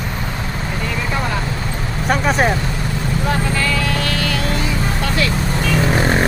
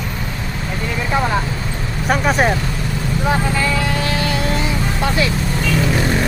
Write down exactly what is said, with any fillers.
May deliver ka, wala? Saan ka, sir? Wala ka na Pasig.